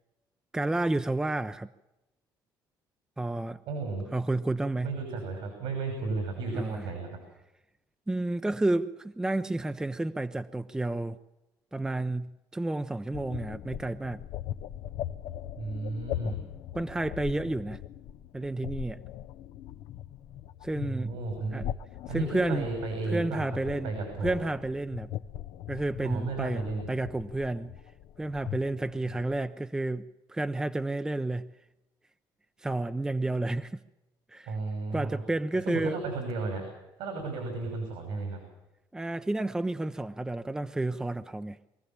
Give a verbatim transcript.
กาล่ายูซาว่าครับพอโอ้พอคุณคุณต้องไหมไม่รู้จักเลยครับไม่ไม่คุ้นเลยครับอยู่อ่จังหวัดไหนเหรอาครับอืมก็คือนั่งชินคันเซ็นขึ้นไปจากโตเกียวประมาณชั่วโมงสองชั่วโมงเนี่ยครับไม่ไกลมากอืมคนไทยไปเยอะอยู่นะไปเล่นที่นี่อ่ะซึ่งโอ้คุณอ่ะซึ่งเพื่อนอันนี้คือไปไปเองเพื่อนพาหรือเปล่าครับไปเล่นไปกับทัวร์เพื่อนพาไปเล่นแบบก็คือเป็นอ๋อเพื่อนไปพาไปเล่นไปกับกลุ่มเพื่อนเพื่อนพาไปเล่นสกีครั้งแรกก็คือเพื่อนแทบจะไม่ได้เล่นเลยสอนอย่างเดียวเลย อ๋อ กว่าจะเป็นก็คือ ถ้าสมมติถ้าเราไปคนเดียวเนี่ยถ้าเราไปคนเดียวมันจะมีคนสอนใช่ไหมครับอ่าที่นั่นเขามีคนสอนครับแต่เราก็ต้องซื้อคอร์สของเขาไง